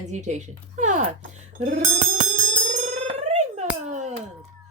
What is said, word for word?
Transmutation. Ha! Rainbow!